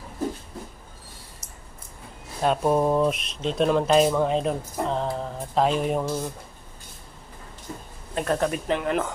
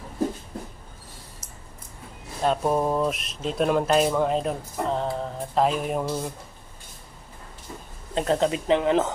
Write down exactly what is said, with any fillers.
Tapos dito naman tayo mga idol, uh, tayo yung nagkakabit ng ano